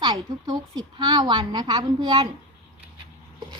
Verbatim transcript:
ใส่ทุกๆสิบห้าวันนะคะเพื่อนๆ